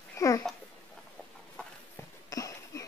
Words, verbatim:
Huh.